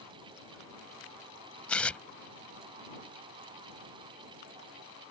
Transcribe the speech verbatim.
(no speech)